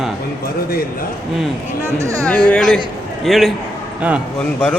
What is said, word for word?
ಒಂದು ಬರೋದೇ ಇಲ್ಲ. ನೀವು ಹೇಳಿ ಹೇಳಿ ಹಾಂ ಒಂದು ಬರೋ